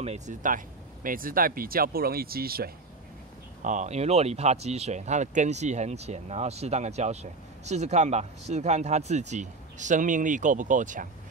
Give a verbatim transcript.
美质带，美质带比较不容易积水，哦，因为酪梨怕积水，它的根系很浅，然后适当的浇水，试试看吧，试试看它自己生命力够不够强。